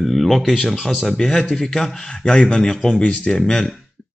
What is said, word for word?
اللوكيشن الخاصة بهاتفك، أيضا يقوم باستعمال